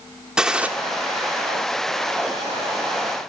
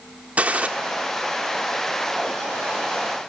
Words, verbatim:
(no speech)